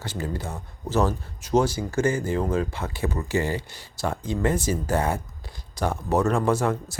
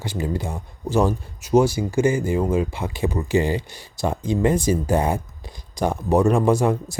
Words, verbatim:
하시면 됩니다. 우선 주어진 글의 내용을 파악해 볼게. 자, imagine that. 자, 뭐를 한번 생각